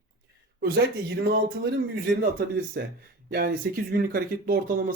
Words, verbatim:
özellikle yirmi altıların bir üzerine atabilirse, yani sekiz günlük hareketli ortalaması